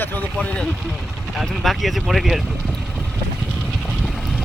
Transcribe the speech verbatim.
এখন বাকি আছে, পরে নিয়ে আসবো।